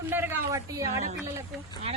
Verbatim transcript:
ఉండరు కాబట్టి ఆడపిల్లలకు